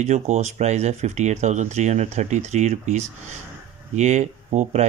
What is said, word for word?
जो cost price है fifty eight thousand three hundred thirty three rupees, ये वो प्राइस